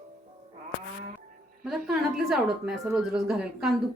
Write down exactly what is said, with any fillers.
मला कानातलेच आवडत नाही असं रोज रोज घालायला. कान दुख